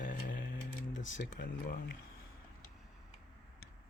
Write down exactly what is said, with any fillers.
and the second one